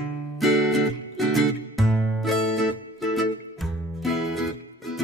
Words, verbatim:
(no speech)